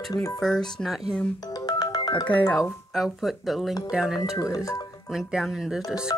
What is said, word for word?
to me first, not him. Okay, I'll I'll put the link down into his link down in the description.